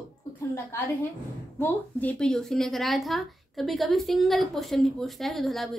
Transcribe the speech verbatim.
खंडकार है वो J P Joshi ने कराया था। कभी कभी सिंगल क्वेश्चन भी पूछता है कि धौलावीर